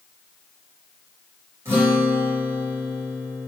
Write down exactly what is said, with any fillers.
(no speech)